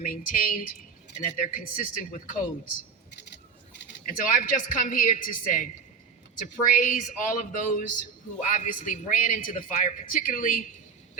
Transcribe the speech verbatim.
maintained and that they're consistent with codes. And so I've just come here to say, to praise all of those who obviously ran into the fire, particularly